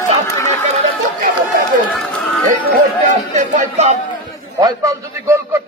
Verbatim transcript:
এই মুহূর্তে আসতে পয়সাম পয়সাম যদি গোল করতে